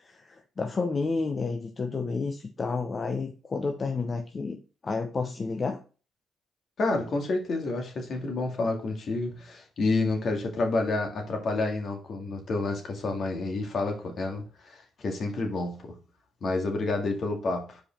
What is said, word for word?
da família e de tudo isso e tal. Aí quando eu terminar aqui, aí eu posso te ligar? Cara, com certeza, eu acho que é sempre bom falar contigo e não quero te atrapalhar, atrapalhar aí não, com- no teu lance com a sua mãe aí, fala com ela, que é sempre bom, pô. Mas obrigado aí pelo papo.